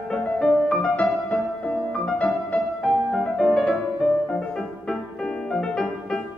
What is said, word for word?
(no speech)